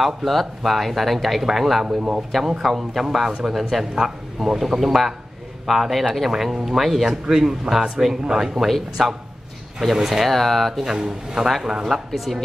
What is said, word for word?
Outlet và hiện tại đang chạy cái bản là mười một chấm không chấm ba sẽ màn hình xem đó, mười một chấm không chấm ba. Và đây là cái nhà mạng máy gì anh? Spring, à, Spring của, rồi, của Mỹ. Xong bây giờ mình sẽ uh, tiến hành thao tác là lắp cái sim